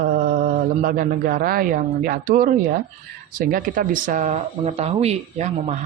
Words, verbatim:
uh, lembaga negara yang diatur ya, sehingga kita bisa mengetahui ya, memahami